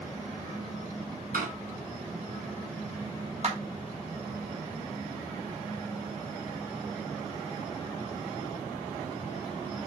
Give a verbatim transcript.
(no speech)